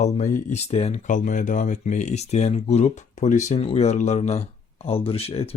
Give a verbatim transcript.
Kalmayı isteyen, kalmaya devam etmeyi isteyen grup polisin uyarılarına aldırış etmemiş.